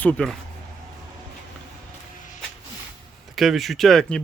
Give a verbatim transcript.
Супер. Таке відчуття, як ніби